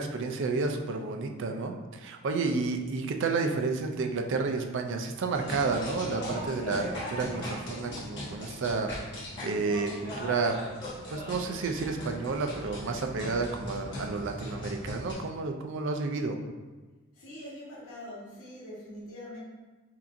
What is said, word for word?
experiencia de vida súper bonita, ¿no? Oye, ¿y, y qué tal la diferencia entre Inglaterra y España? Sí está marcada, ¿no? La parte de la cultura anglosajona como con esta eh, cultura, pues no sé si decir española, pero más apegada como a, a lo latinoamericano. ¿Cómo, cómo lo has vivido?